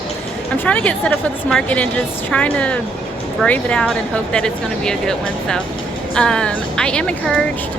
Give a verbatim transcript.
I'm trying to get set up for this market and just trying to brave it out and hope that it's going to be a good one. So um, I am encouraged